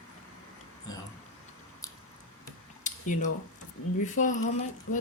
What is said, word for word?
Yeah. You know, before how much? What